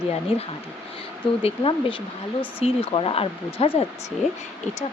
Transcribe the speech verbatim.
বিরিয়ানির হাঁড়ি। তো দেখলাম বেশ ভালো সিল করা, আর বোঝা যাচ্ছে এটা